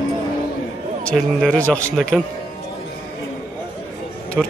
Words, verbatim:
Kelinleri жақсы екен. төрт